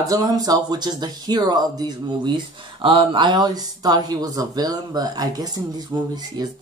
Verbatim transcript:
Godzilla himself, which is the hero of these movies. Um, I always thought he was a villain, but I guess in these movies he is